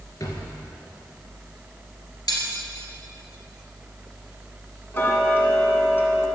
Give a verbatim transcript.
(no speech)